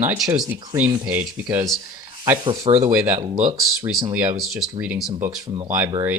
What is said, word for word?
I chose the cream page because I prefer the way that looks. Recently, I was just reading some books from the library,